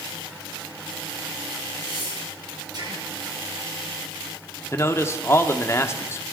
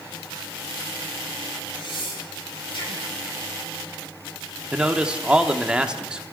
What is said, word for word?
To notice all the monastics